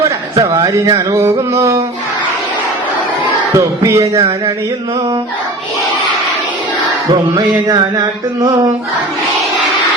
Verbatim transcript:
സവാരി ഞാൻ പോകുന്നു, തൊപ്പിയെ ഞാൻ അണിയുന്നു, ബൊമ്മയെ ഞാൻ ആട്ടുന്നു.